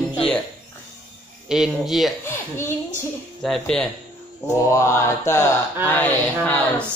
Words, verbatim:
业，音乐，音乐，再变，我的爱好。